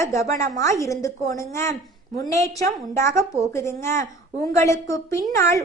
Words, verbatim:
கவனமா இருந்துக்கோணுங்க. முன்னேற்றம் உண்டாக போகுதுங்க. உங்களுக்கு பின்னால்